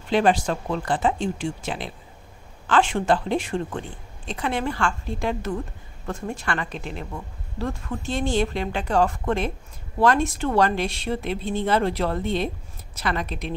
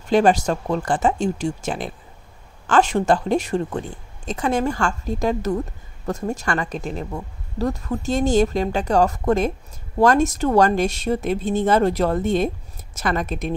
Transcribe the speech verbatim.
Flavours of Kolkata YouTube channel. আসুন তাহলে শুরু করি। এখানে আমি হাফ লিটার দুধ প্রথমে ছানা কেটে নেব। দুধ ফুটিয়ে নিয়ে ফ্লেমটাকে অফ করে one is to one রেশিওতে vinegar ও জল দিয়ে ছানা কেটে